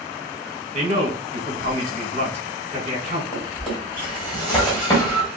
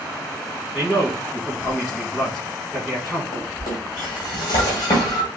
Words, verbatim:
They know, with the Police and blood, that they are accountable.